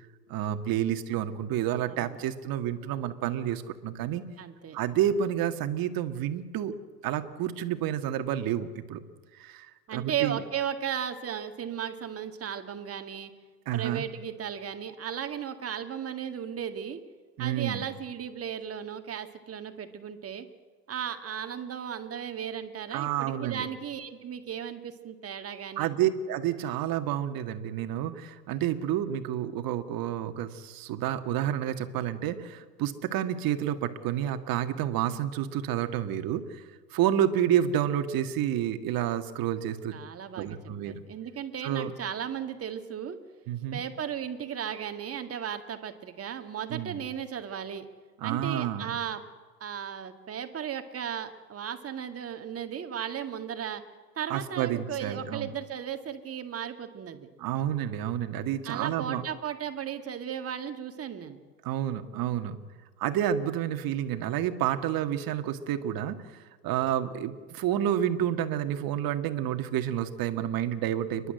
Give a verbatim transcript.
ఆహ్, ప్లే లిస్ట్‌లో అనుకుంటూ ఏదో అలా ట్యాప్ చేస్తున్నాం, వింటున్నాం, మన పనులు చేసుకుంటున్నాం. కానీ అంతే. అదే పనిగా సంగీతం వింటూ అలా కూర్చుండిపోయిన సందర్భాలు లేవు ఇప్పుడు. అంటే కాబట్టి ఒకే ఒక స సినిమాకి సంబంధించిన ఆల్బమ్ గానీ, ఆహా! ప్రైవేట్ గీతాలు గానీ, అలాగని ఒక ఆల్బమ్ అనేది ఉండేది. అది హ్మ్. అలా సీడీ ప్లేయర్‌లోనో, క్యాసెట్‌లోనో పెట్టుకుంటే ఆ ఆనందం, అందమే వేరంటారా? ఆ! ఇప్పటికి అవునండి. దానికి ఏంటి మీకేమనిపిస్తుంది తేడా గాని? అదే, అదే చాలా బావుండేదండి. నేను అంటే ఇప్పుడు మీకు ఒక ఒక ఒక సుధా ఉదాహరణగా చెప్పాలంటే, పుస్తకాన్ని చేతిలో పట్టుకొని, ఆ కాగితం వాసన చూస్తూ చదవటం వేరు. ఫోన్‌లో పీడీఎఫ్ డౌన్‌లోడ్ చేసి ఇలా స్క్రోల్ చేస్తూ చాలా బాగా చదవటం చెప్పారు. వేరు. ఎందుకంటే సో నాకు చాలామంది తెలుసు. హుహు. పేపరు ఇంటికి రాగానే అంటే వార్తాపత్రిక మొదట హ్మ్. నేనే చదవాలి. అంటే ఆ! ఆహ్, ఆహ్, పేపర్ యొక్క వాసనది అనేది వాళ్ళే ముందర తర్వాత ఇంకో ఆస్వాదించాలి. అవును. ఒకళ్ళిద్దరు చదివేసరికి మారిపోతుందది. అవునండి. అవునండి. అది అలా చాలా బా పోటా పోటా పడి చదివే వాళ్ళని చూసాను నేను. అవును. అవును. అదే అద్భుతమైన ఫీలింగండి. అలాగే పాటల విషయానికొస్తే కూడా ఆహ్, ఫోన్‌లో వింటూ ఉంటాం కదండీ! ఫోన్‌లో అంటే ఇంక నోటిఫికేషన్‌లొస్తాయి. మన మైండ్ డైవర్ట్ అయిపో